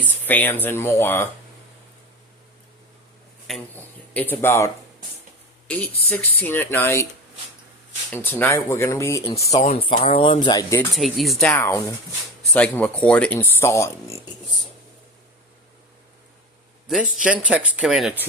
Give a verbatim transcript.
fans and more. And it's about eight sixteen at night. And tonight we're going to be installing fire alarms. I did take these down so I can record installing these. This Gentex Commander two